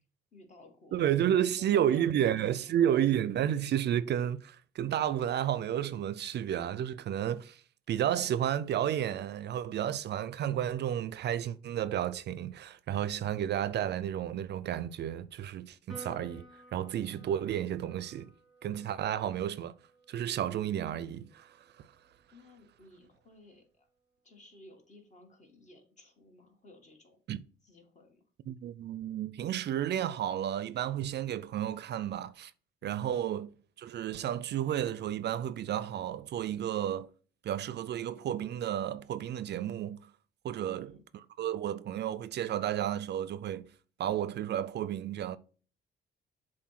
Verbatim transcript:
遇到过。对，就是稀有一点，稀有一点，但是其实跟跟大部分爱好没有什么区别啊，就是可能比较喜欢表演，然后比较喜欢看观众开心的表情，然后喜欢给大家带来那种那种感觉，就是仅此而已。然后自己去多练一些东西，跟其他的爱好没有什么，就是小众一点而已。那你会就是有地方可以演出吗？会有这种机会吗？嗯，平时练好了，一般会先给朋友看吧，然后就是像聚会的时候，一般会比较好做一个比较适合做一个破冰的破冰的节目，或者嗯，比如说我的朋友会介绍大家的时候，就会把我推出来破冰，这样